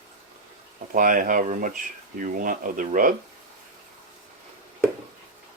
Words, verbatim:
apply however much you want of the rub.